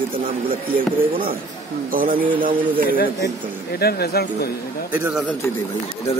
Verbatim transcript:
নামগুলো ক্লিয়ার করে দেবো না, তখন আমি ওই নাম অনুযায়ী এটার রেজাল্ট এটার রেজাল্ট এটাই ভাই। এটা